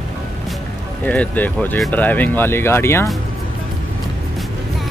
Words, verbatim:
ये देखो जी ड्राइविंग वाली गाड़ियाँ।